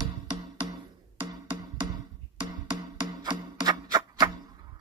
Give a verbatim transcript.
(no speech)